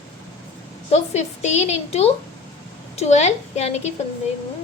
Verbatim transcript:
तो fifteen into twelve यानी कि